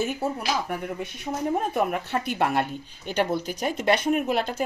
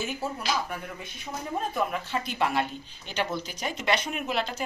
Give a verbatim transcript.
দেরি করবো না, আপনাদেরও বেশি সময় নেবো না, তো আমরা খাঁটি বাঙালি এটা বলতে চাই। তো বেসনের গোলাটাতে